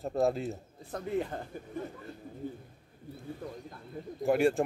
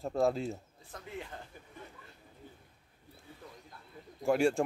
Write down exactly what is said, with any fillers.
Sắp ra đi rồi. Sắp đi à? Gọi điện cho